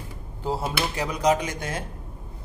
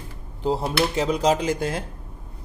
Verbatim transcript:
तो हम लोग केबल काट लेते हैं।